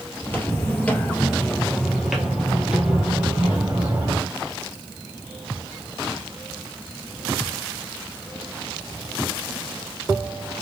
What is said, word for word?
(no speech)